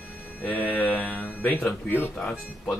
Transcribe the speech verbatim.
É bem tranquilo, tá? Pode